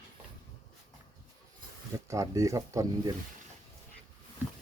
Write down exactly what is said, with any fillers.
บรรยากาศดีครับตอนเย็น